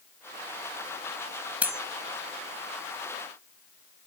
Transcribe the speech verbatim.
(no speech)